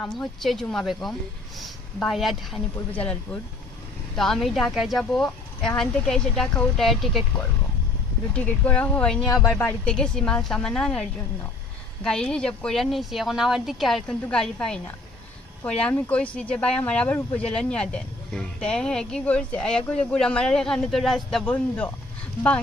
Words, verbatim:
নাম হচ্ছে জুমা বেগম, বারিয়াদ হানিপুর জালালপুর। তো আমি ঢাকায় যাব, এখান থেকে এসে ঢাকা উঠায় টিকিট করব। টিকিট করা হয়নি, আবার বাড়িতে গেছি মাল সামান আনার জন্য, গাড়ি রিজার্ভ করে নিয়েছি। এখন আমার দিকে আর কিন্তু গাড়ি পাই না। পরে আমি কইছি যে ভাই আমার আবার উপজেলা নিয়ে দেন। তাই হ্যাঁ কি করছে, গুড়ামারার এখানে তো রাস্তা বন্ধ।